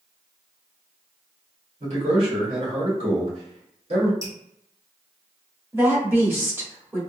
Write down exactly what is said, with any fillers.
But the grocer had a heart of gold. Ever That beast would